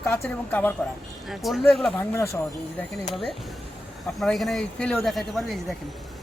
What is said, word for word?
কাচের এবং কভার করা, করলেও এগুলো ভাঙবে না সহজে। এই যে দেখেন এইভাবে আপনারা এখানে ফেলেও দেখাতে পারবেন। এই যে দেখেন